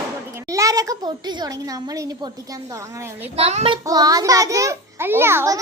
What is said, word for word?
എല്ലാരൊക്കെ പൊട്ടിച്ചു തുടങ്ങി, നമ്മൾ ഇനി പൊട്ടിക്കാൻ തുടങ്ങണേ ഉള്ളൂ. നമ്മൾ അല്ല